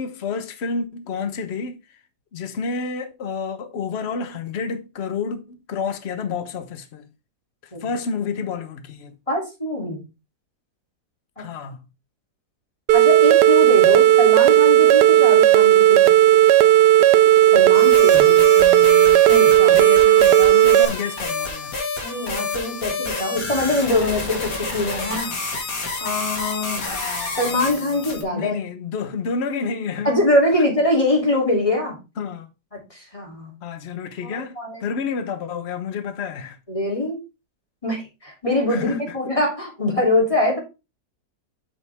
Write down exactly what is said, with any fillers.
First film कौन सी थी जिसने ओवरऑल हंड्रेड करोड़ क्रॉस किया था बॉक्स ऑफिस पे? फर्स्ट मूवी थी बॉलीवुड की ये। First movie? हाँ। अच्छा एक क्लू दे दो, सलमान खान की थी कि शाहरुख खान की थी? सलमान की। गेस करो यार, तुम कैसे बताओ इसका मतलब? इन दोनों में से कुछ है? सलमान खान की ज्यादा नहीं, नहीं दो, दोनों की नहीं है। अच्छा दोनों की नहीं, चलो यही क्लू मिल गया। हाँ अच्छा हाँ चलो ठीक है, फिर भी नहीं बता पाओगे आप, मुझे पता है। रियली? मेरी बुद्धि पे पूरा भरोसा है।